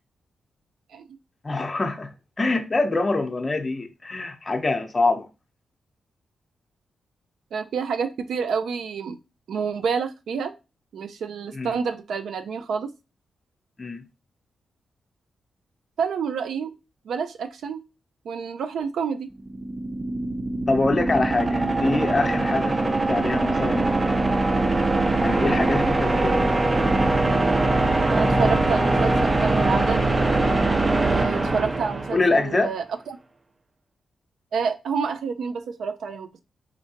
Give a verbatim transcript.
لا، الدراما الرمضانية دي حاجة صعبة. كان فيها حاجات كتير قوي مبالغ فيها، مش امم. الستاندرد بتاع البني ادمين خالص. امم. فانا من رايي بلاش اكشن ونروح للكوميدي. طب أقول لك على حاجة، إيه آخر حاجة اتفرجت عليها مثلا؟ يعني إيه الحاجات اللي أنت فاكرها؟ انا اتفرجت على مسلسل كامل العدد، واتفرجت على كل مسلسل الأجزاء؟ آه، اكتر. آه، هما اخر اتنين بس اتفرجت عليهم بس.